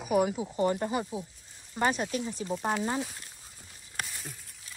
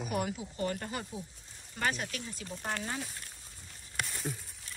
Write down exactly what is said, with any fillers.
โคนผูกโคนไปหอดผูกบ้านเสือติ้งหาสิบปานนั่น